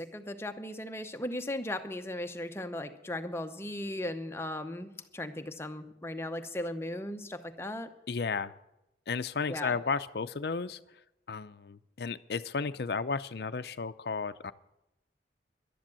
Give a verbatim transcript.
Sick of the Japanese animation. When you say in Japanese animation, are you talking about like Dragon Ball Z and um trying to think of some right now, like Sailor Moon, stuff like that? Yeah, and it's funny 'cause I Yeah. watched both of those, um, and it's funny 'cause I watched another show called, uh